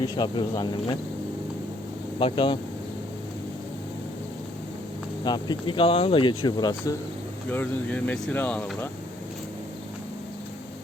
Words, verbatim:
İş yapıyoruz annemle. Bakalım. Yani piknik alanı da geçiyor burası. Gördüğünüz gibi mesire alanı burası.